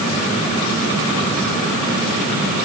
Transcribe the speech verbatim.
(no speech)